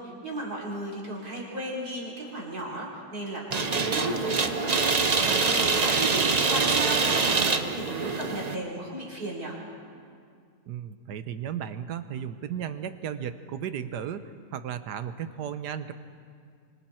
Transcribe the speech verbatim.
Nhưng mà mọi người thì thường hay quên ghi những cái khoản nhỏ á, nên là cũng để mới cập nhật đều mà không bị phiền nhỉ? Ừm, vậy thì nhóm bạn có thể dùng tính năng nhắc giao dịch của ví điện tử hoặc là tạo một cái form nhanh